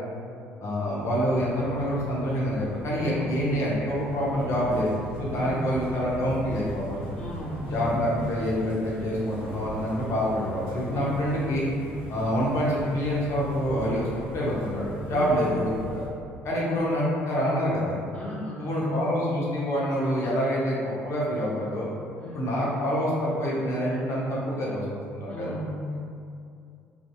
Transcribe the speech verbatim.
ఆహ్, వాళ్ళు ఎంతనుకున్నా కూడా సంతోషంగానే చెప్తారు. కానీ ఎ ఏంటి అంటే ఒక ప్రాపర్ జాబ్ లేదు. సో దానికి వాళ్ళు చాలా డౌన్ ఫీల్ అయిపోతారు. జాబ్ లేకపోతే ఏం పెడితే చేసుకుంటున్నాం అన్నట్టు బాధపడతారు. ఇప్పుడు నా ఫ్రెండ్‌కి ఆహ్, one point six millions of subscribers job లేదు. కానీ ఇప్పుడు అంటారు అన్నారు కదా! ఇప్పుడు ఫాలోవర్స్ చూసి వాడినోడు ఎలాగైతే గొప్పగా ఫీల్ అవుతాడో, ఇప్పుడు నాకు ఫాలోవర్స్ తక్కువైపోయినారని చెప్పి నన్ను తక్కువగా చూస్తున్నారు కదా!